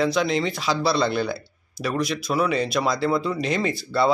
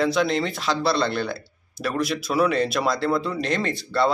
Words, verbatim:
त्यांचा नेहमीच हातभार लागलेला आहे. दगडूशेठ सोनवणे यांच्या माध्यमातून नेहमीच गावा